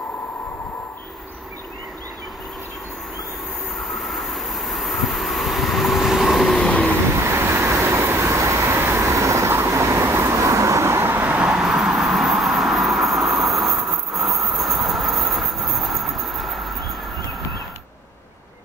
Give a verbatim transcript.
(no speech)